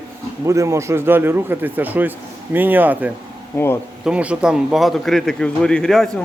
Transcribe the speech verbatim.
будемо щось далі рухатися, щось міняти. От. Тому що там багато критики в дворі грязь.